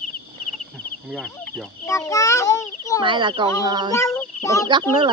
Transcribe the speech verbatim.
Không ra, giờ. Mai là còn uh, một góc nữa là